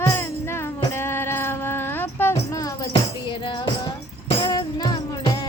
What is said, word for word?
పరంధాముడా రావా పద్మావతి ప్రియ రావా పరంధాముడా